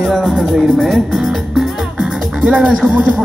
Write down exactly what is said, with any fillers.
a conseguirme. Yo le agradezco mucho por